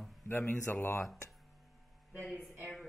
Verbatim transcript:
That means a lot. That is everything.